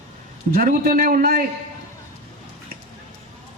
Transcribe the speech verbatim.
జరుగుతూనే ఉన్నాయి.